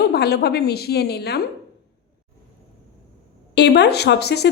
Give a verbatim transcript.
ভালোভাবে মিশিয়ে নিলাম। এবার সবশেষে